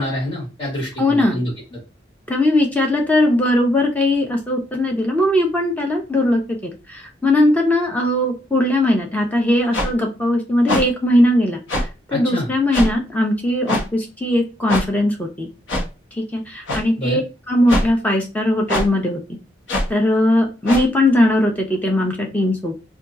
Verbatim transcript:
आहे ना त्या हो ना. दृष्टिकोनातून बघितलं. तर मी विचारलं तर बरोबर काही असं उत्तर नाही दिलं. मग मी पण त्याला दुर्लक्ष केलं. मग नंतर ना अ, पुढल्या महिन्यात आता हे असं गप्पा-गोष्टीमध्ये एक महिना गेला. तर अच्छा. दुसऱ्या महिन्यात आमची ऑफिसची एक कॉन्फरन्स होती. ठीक आहे. आणि ते बरं. एका मोठ्या फाइव्ह स्टार हॉटेलमध्ये होती. तर अ, मी पण जाणार होते तिथे मग आमच्या टीमसोबत.